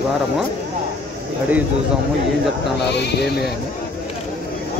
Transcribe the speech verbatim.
వారము అడిగి చూసాము ఏం చెప్తున్నారు ఏమి అని.